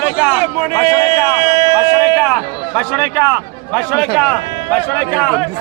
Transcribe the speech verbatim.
পাঁচশো টাকা পাঁচশো টাকা পাঁচশো টাকা পাঁচশো টাকা পাঁচশো টাকা